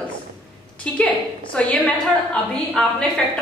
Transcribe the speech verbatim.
ठीक है। सो so, ये मेथड अभी आपने फैक्टर